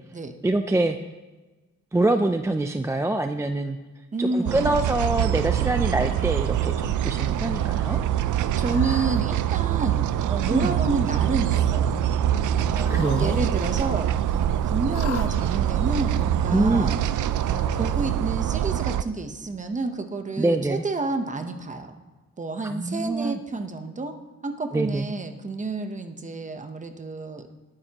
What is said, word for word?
네. 이렇게 몰아보는 편이신가요? 아니면은 쪼끔 음. 끊어서 내가 시간이 날 때 이렇게 좀 보시는 편인가요? 저는 일단 어 음. 몰아보는 날은 있어요. 예를 그래요? 들어서 금요일이나 저녁에는 음. 뭔가 보고 있는 시리즈 같은 게 있으면은 그거를 네네. 최대한 많이 봐요. 뭐 한 세네 아. 편 정도 네네. 한꺼번에 금요일은 인제 아무래도